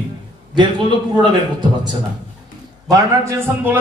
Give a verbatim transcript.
বের করলেও পুরোটা বের করতে পারছে না। বার্নার্ড জেনসন বলে